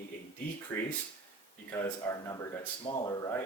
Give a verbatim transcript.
a decrease because our number got smaller, right?